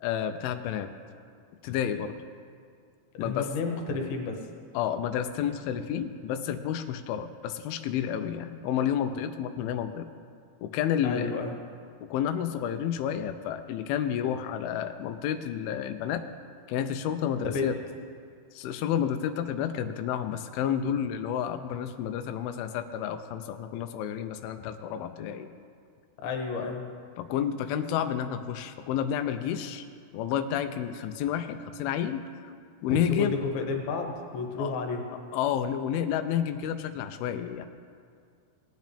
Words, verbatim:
آه بتاع بنات، ابتدائي برضه. ب- بس المبنيين مختلفين بس. اه مدرستين مختلفين، بس الحوش مشترك، بس حوش كبير قوي يعني، هما ليهم منطقتهم واحنا لينا منطقتنا. وكان ال... ايوه ايوه. وكنا احنا صغيرين شويه، فاللي كان بيروح على منطقه ال- البنات كانت الشرطه ده المدرسيه بت... بيت. الشرطه المدرسيه بتاعت البنات كانت بتمنعهم، بس كانوا دول اللي هو اكبر ناس في المدرسه، اللي هم سنه سته بقى او خمسه، واحنا كنا صغيرين مثلا ثالثه ورابعه ابتدائي. ايوه ايوه. فكنت فكان صعب ان احنا نخش، فكنا بنعمل جيش، والله بتاعي كان خمسين واحد، خمسين عيل، وتمسكوا ونهجم. ايديكم في ايدين بعض وتروحوا اه عليهم. اه ون- ون- لا بنهجم كده بشكل عشوائي يعني.